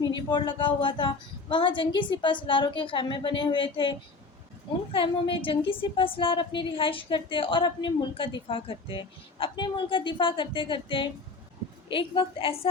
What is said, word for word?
Kashmiri board लगा हुआ था। वहाँ जंगी सिपह सलारों के खैमे बने हुए थे। उन खैमों में जंगी सिपह सलार अपनी रिहाइश करते और अपने मुल्क का दिफा करते। अपने मुल्क का दिफा करते करते एक वक्त ऐसा